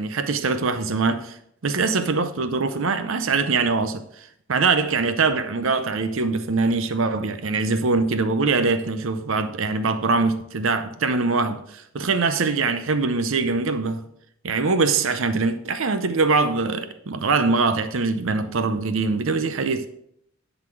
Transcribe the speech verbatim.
يعني حتى اشتريت واحد زمان، بس للاسف الوقت والظروف ما ما ساعدتني يعني اواصل. مع ذلك يعني اتابع مقاطع على يوتيوب لفنانين شباب يعني يعزفون كذا، واقول يا ليتنا نشوف بعض يعني بعض برامج تداعم تعمل مواهب وتخلي الناس ترجع يعني يحب الموسيقى من قلبها. يعني مو بس عشان ترند، احيانا تلقى بعض بعض المقاطع تمزج بين الطرب القديم بتوزيع حديث.